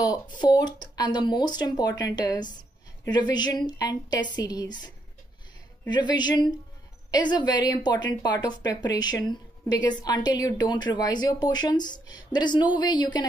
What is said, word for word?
Uh, fourth and the most important is revision and test series. Revision is a very important part of preparation because until you don't revise your portions, there is no way you can